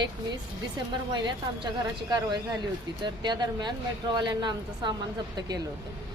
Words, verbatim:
एकवीस डिसेंबर महिन्यात आमच्या घराची कारवाई झाली होती, तर त्या दरम्यान मेट्रोवाल्यांना आमचं सामान जप्त केलं होतं.